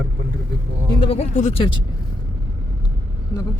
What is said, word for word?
பண்ணுறது இப்போ இந்த பக்கம் புது சர்ச், இந்த பக்கம்